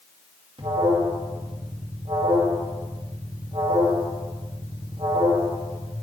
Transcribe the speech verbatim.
(no speech)